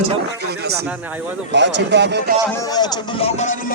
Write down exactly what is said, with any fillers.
हा चेंडू होता आहे चेंडू लांब